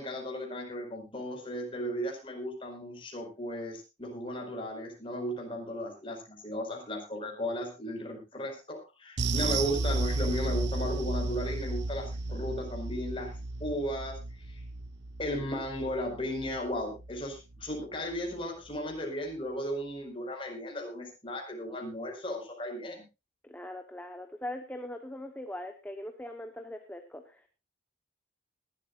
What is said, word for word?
me encanta todo lo que tiene que ver con postres. De bebidas me gustan mucho, pues, los jugos naturales. No me gustan tanto las, las gaseosas, las Coca-Colas, el refresco. No me gusta, no es lo mío, me gusta más los jugos naturales y me gustan las frutas también, las uvas, el mango, la piña, wow. Eso es, sub, cae bien, sumamente bien luego de, un, de una merienda, de un snack, de un almuerzo, eso cae bien. Claro, claro. Tú sabes que nosotros somos iguales, que aquí no se llama tanto el refresco.